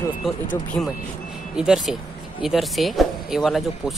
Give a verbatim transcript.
दोस्तों ये जो भीम है इधर से इधर से ये वाला जो पोस्ट